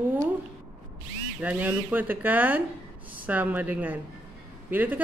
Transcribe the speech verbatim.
Dan jangan lupa tekan sama dengan. Bila tekan